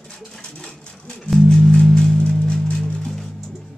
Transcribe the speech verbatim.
(no speech)